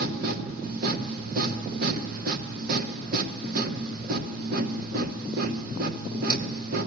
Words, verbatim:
(no speech)